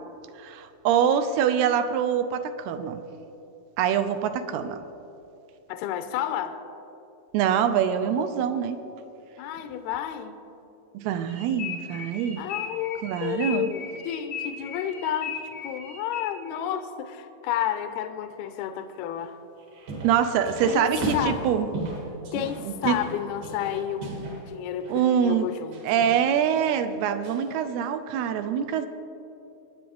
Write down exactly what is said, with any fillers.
ou se eu ia lá pro Patacama. Aí eu vou pro Atacama. Mas você vai só lá? Não, vai eu e o mozão, né? Ah, ele vai? Vai, vai. Ah, claro. Gente, de verdade, tipo, ah, nossa. Cara, eu quero muito conhecer o Atacama. Nossa, você sabe que, sabe? tipo... Quem sabe de... não sair um dinheiro pra um... mim, eu vou junto. É, vamos em casal, cara, vamos em casal.